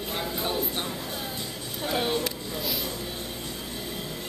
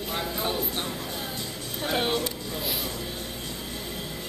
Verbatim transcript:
Hello.